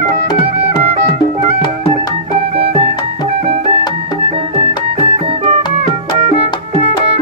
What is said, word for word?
(no speech)